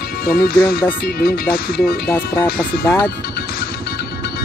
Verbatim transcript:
Estão migrando daqui do, das praias para a cidade.